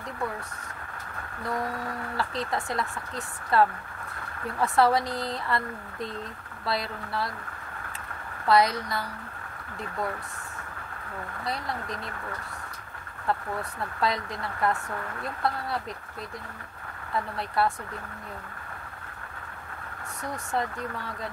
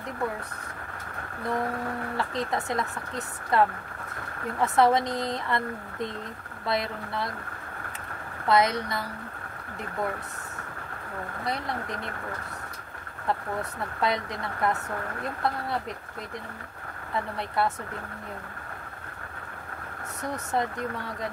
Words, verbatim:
divorce nung nakita sila sa kiss cam. Yung asawa ni Andy Byron nag-file ng divorce. So, ngayon lang din-divorce. Tapos, nag-file din ng kaso. Yung pangangabit, pwede nang, ano, may kaso din yun. So sad yung mga ganun.